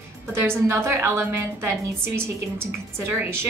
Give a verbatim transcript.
But there's another element that needs to be taken into consideration